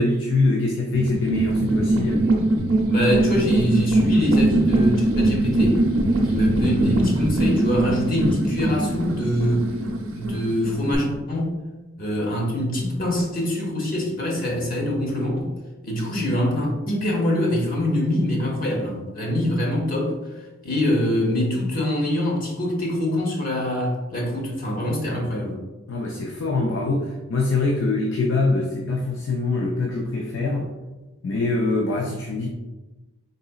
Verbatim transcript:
D'habitude, qu'est-ce qu'elle fait que c'était meilleur cette fois-ci? Bah, tu vois, j'ai j'ai suivi les avis de ChatGPT. Il m'a donné des petits conseils, tu vois, rajouter une petite cuillère à soupe de, de fromage blanc, euh, un- une petite pincée de sucre aussi, à ce qui paraît, ça, ça aide au gonflement. Et du coup, j'ai eu un pain hyper moelleux avec vraiment une mie, mais incroyable, hein. La mie vraiment top. Et, euh, mais tout en ayant un petit côté croquant sur la, la croûte. Enfin, vraiment, c'était incroyable. Ah bah c'est fort, hein, bravo. Moi, c'est vrai que les kebabs, c'est pas forcément le plat que je préfère. Mais euh, bah, si tu me dis